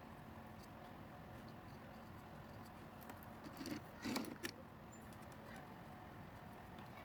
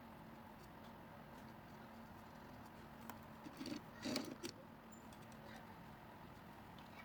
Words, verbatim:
(no speech)